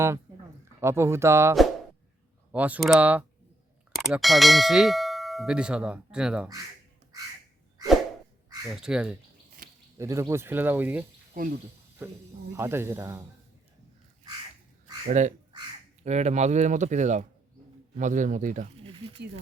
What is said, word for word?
অপহুতা, অসুরা, রক্ষাবংশী, বেদিসদা। টেনে দাও। বেশ, ঠিক আছে। এই দুটো পুষ ফেলে দাও ওইদিকে। কোন দুটো? হাত আছে যেটা, এটা এটা মাদুরের মতো পেতে দাও, মাদুরের মতো এটা।